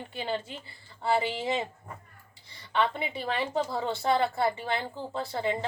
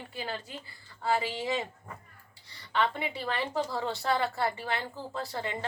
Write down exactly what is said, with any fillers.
की एनर्जी आ रही है। आपने डिवाइन पर भरोसा रखा, डिवाइन के ऊपर सरेंडर